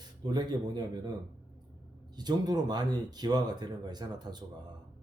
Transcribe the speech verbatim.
놀란 게 뭐냐면은 이 정도로 많이 기화가 되는 거야, 이산화탄소가.